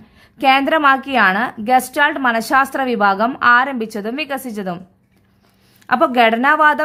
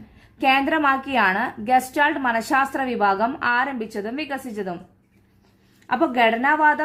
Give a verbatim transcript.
കേന്ദ്രമാക്കിയാണ് gestalt മനഃശാസ്ത്ര വിഭാഗം ആരംഭിച്ചതും വികസിച്ചതും. അപ്പോൾ ഘടനാവാദം